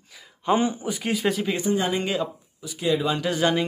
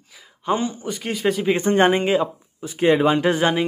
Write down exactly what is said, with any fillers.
हम उसकी स्पेसिफिकेशन जानेंगे, अब उसके एडवांटेज जानेंगे।